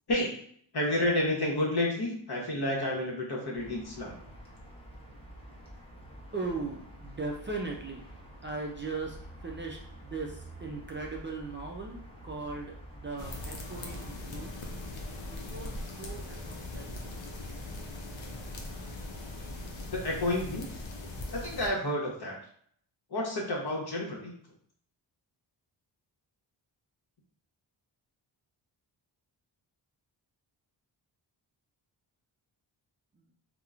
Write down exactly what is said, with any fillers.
Hey, have you read anything good lately? I feel like I'm in a bit of a reading slump. Oh, definitely. I just finished this incredible novel called The Echoing Grove. It was so compelling. The Echoing Grove? I think I have heard of that. What's it about generally?